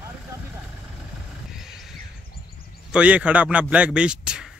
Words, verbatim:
तो ये खड़ा अपना ब्लैक बीस्ट।